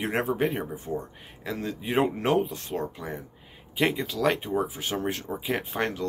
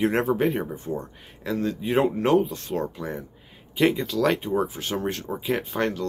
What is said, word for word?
You've never been here before, and the, you don't know the floor plan. Can't get the light to work for some reason, or can't find the